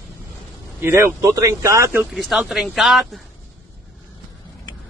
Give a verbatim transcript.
Mireu, tot trencat, el cristal trencat.